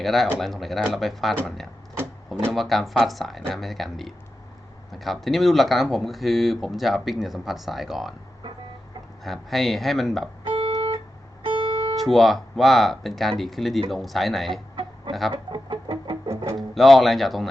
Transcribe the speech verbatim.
ก็ได้ออกแรงตรงไหนก็ได้แล้วไปฟาดมันเนี่ยผมเรียกว่าการฟาดสายนะไม่ใช่การดีดนะครับทีนี้มาดูหลักการของผมก็คือผมจะเอาปิกเนี่ยสัมผัสสายก่อนนะครับให้ให้มันแบบชัวร์ว่าเป็นการดีดขึ้นหรือดีดลงสายไหนนะครับแล้วออกแรงจากตรงไหน